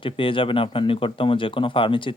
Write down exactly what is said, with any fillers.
পেয়ে যাবেন আপনার নিকটতম যে কোনো ফার্মেসি